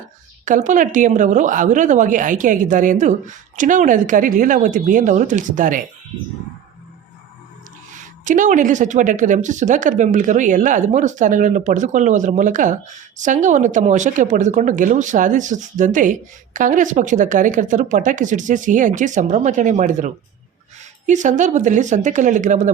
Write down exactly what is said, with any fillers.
ಕಲ್ಪನಾ T M ರವರು ಅವಿರೋಧವಾಗಿ ಆಯ್ಕೆಯಾಗಿದ್ದಾರೆ ಎಂದು ಚುನಾವಣಾಧಿಕಾರಿ ಲೀಲಾವತಿ ಬಿ ಎನ್ ಅವರು ತಿಳಿಸಿದ್ದಾರೆ. ಚುನಾವಣೆಯಲ್ಲಿ ಸಚಿವ ಡಾಕ್ಟರ್ ಎಂ ಸಿ ಸುಧಾಕರ್ ಬೆಂಬಲಿಗರು ಎಲ್ಲ ಹದಿಮೂರು ಸ್ಥಾನಗಳನ್ನು ಪಡೆದುಕೊಳ್ಳುವುದರ ಮೂಲಕ ಸಂಘವನ್ನು ತಮ್ಮ ವಶಕ್ಕೆ ಪಡೆದುಕೊಂಡು ಗೆಲುವು ಸಾಧಿಸುತ್ತಿದ್ದಂತೆ ಕಾಂಗ್ರೆಸ್ ಪಕ್ಷದ ಕಾರ್ಯಕರ್ತರು ಪಟಾಕಿ ಸಿಡಿಸಿ ಸಿಹಿ ಹಂಚಿ ಸಂಭ್ರಮಾಚರಣೆ ಮಾಡಿದರು. ಈ ಸಂದರ್ಭದಲ್ಲಿ ಸಂತೆಕಲ್ಲಹಳ್ಳಿ ಗ್ರಾಮದ